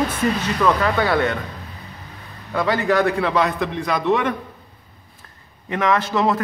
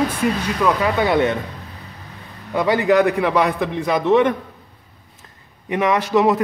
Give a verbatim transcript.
Muito simples de trocar, tá, galera? Ela vai ligada aqui na barra estabilizadora e na haste do amortecedor.